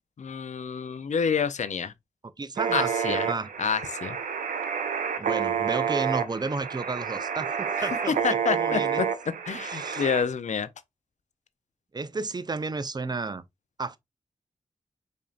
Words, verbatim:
Mm, yo diría Oceanía. O quizás, Asia, ah, Asia. bueno, veo que nos volvemos a equivocar los dos. No sé cómo vienes. Dios mío. Este sí también me suena